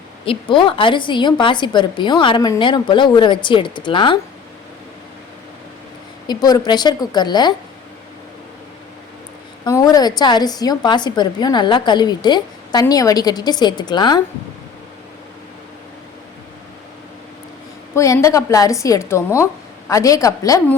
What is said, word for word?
இப்போது அரிசியும் பாசிப்பருப்பையும் அரை மணி நேரம் போல் ஊற வச்சு எடுத்துக்கலாம். இப்போ ஒரு ப்ரெஷர் குக்கரில் நம்ம ஊற வச்ச அரிசியும் பாசிப்பருப்பையும் நல்லா கழுவிட்டு தண்ணியை வடிகட்டிட்டு சேர்த்துக்கலாம். இப்போது எந்த கப்பில் அரிசி எடுத்தோமோ அதே கப்பில் மூணு